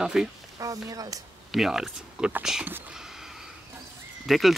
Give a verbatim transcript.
Kaffee? Ah, mehr als. Mehr als, gut. Deckel